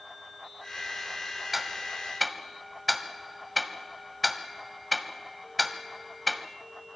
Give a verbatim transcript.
(no speech)